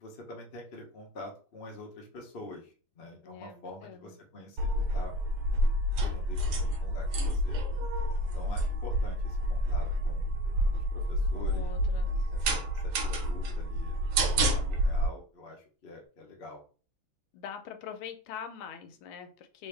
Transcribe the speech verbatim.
você também tem aquele contato com as outras pessoas, né, é uma É, forma de bacana. você conhecer quem tá quem esteve no mesmo lugar que você. Então acho importante esse contato com os professores, Com outras. essa essa tira dúvida ali em tempo real, eu acho que é que é legal. Dá para aproveitar mais, né, porque